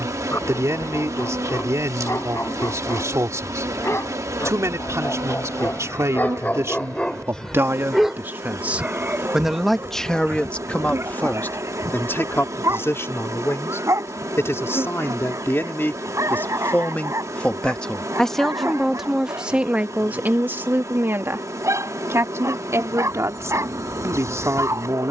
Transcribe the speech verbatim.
that the enemy is at the end of his resources. Too many punishments betray a condition of dire distress. When the light chariots come out first and take up the position on the wings, it is a sign that the enemy is forming for battle. I sailed from Baltimore for Saint Michael's in the sloop Amanda. Captain Edward Dodson. Beside Morna